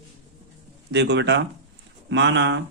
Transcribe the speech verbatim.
देखो बेटा, माना